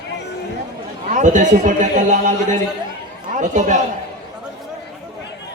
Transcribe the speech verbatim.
Betul super tackle lang lagi dari. Betul ya.